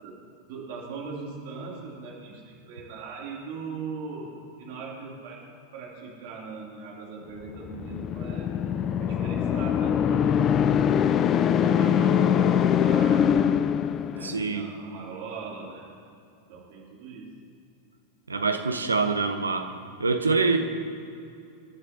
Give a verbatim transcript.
do das longas distâncias, né, que a gente tem que treinar e do e na hora que vai praticar na em águas abertas mesmo, é é diferenciado, né. É, tem Sim. a a marola, né, então tem tudo isso. É mais puxado, né, no mar. Eu te olhei